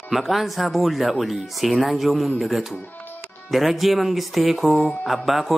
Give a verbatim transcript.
maqaan isaa boolla oli seenaan yoomuun dagatu darajjee mangistee koo abbaa koo